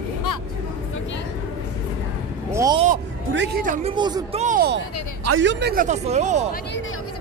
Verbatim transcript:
아 여기. 와 브레이킹 잡는 모습도 네네네. 아이언맨 같았어요. 아니 근데 여기